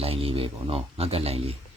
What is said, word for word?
လိုင်းလေးပဲပေါ့နော်ငါကလိုင်းလေး